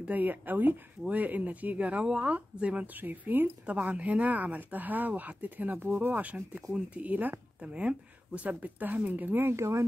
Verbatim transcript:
ضيق قوي والنتيجة روعة زي ما انتم شايفين. طبعا هنا عملتها وحطيت هنا بورو عشان تكون تقيلة تمام، وثبتها من جميع الجوانب